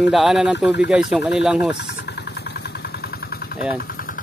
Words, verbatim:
Ang daanan ng tubig guys, yung kanilang hose. Ayan.